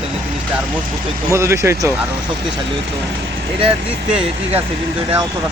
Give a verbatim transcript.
জিনিসটা আর মজবুত হইতো মজবুত হইতো আর শক্তিশালী হইতো। এটা দিচ্ছে ঠিক আছে, কিন্তু এটা অতটা